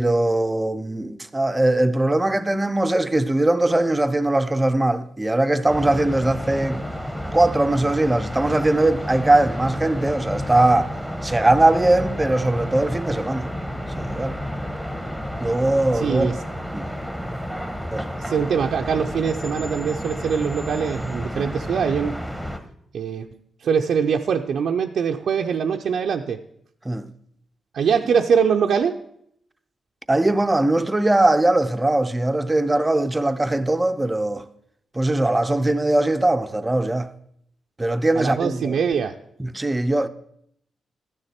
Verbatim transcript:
Pero mm, a- el el problema que tenemos es que estuvieron dos años haciendo las cosas mal y ahora que estamos haciendo desde hace cuatro meses así, las estamos haciendo bien, hay cada vez más gente, o sea, está, se gana bien, pero sobre todo el fin de semana. O sea, claro. Luego, Sí, luego, eso. ese es un tema. Acá, acá los fines de semana también suele ser en los locales en diferentes ciudades. Yo, eh, suele ser el día fuerte, normalmente del jueves en la noche en adelante. Ah. ¿Allá a qué hora cierran los locales? Allí, bueno, al nuestro ya, ya lo he cerrado, sí, ahora estoy encargado, he hecho la caja y todo, pero pues eso, a las once y media así estábamos cerrados ya. Pero tiene A esa las once y pinta. media. Sí, yo,